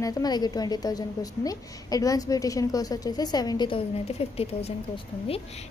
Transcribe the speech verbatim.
అయితే మన దగ్గర ట్వంటీ థౌజండ్కి వస్తుంది. అడ్వాన్స్ బ్యూటిషియన్ కోర్స్ వచ్చేసి సెవెంటీ థౌజండ్ అయితే ఫిఫ్టీ థౌజండ్కి వస్తుంది.